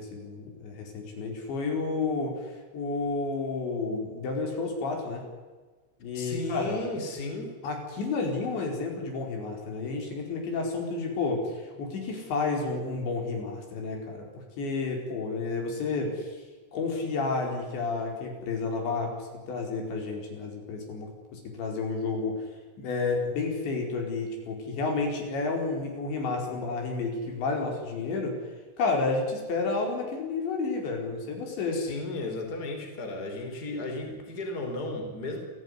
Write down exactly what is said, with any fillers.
recentemente foi o, o The Elder Scrolls quatro, né? E, sim, cara, sim. Aquilo ali é um exemplo de bom remaster, né? E a gente entra naquele assunto de, pô, o que que faz um, um bom remaster, né, cara? Porque, pô, é você confiar ali que a, que a empresa ela vai conseguir trazer pra gente, né? As empresas vão conseguir trazer um jogo é, bem feito ali, tipo, que realmente é um, um remaster, uma remake que vale o nosso dinheiro, cara, a gente espera algo naquele nível ali, velho. Não sei você. Sim, exatamente, cara. A gente, a gente, que querendo ou não, mesmo